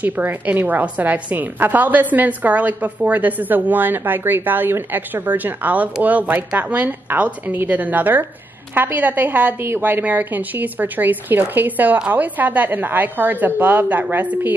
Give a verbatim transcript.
cheaper anywhere else that I've seen. I've hauled this minced garlic before. This is the one by Great Value and extra virgin olive oil, like that one, out and needed another. Happy that they had the white American cheese for Trey's keto queso. I always have that in the iCards above that recipe.